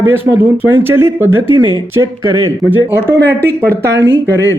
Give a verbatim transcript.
बेसमधून स्वयंचलित पद्धतीने चेक करेल, म्हणजे ऑटोमॅटिक पडताळणी करेल.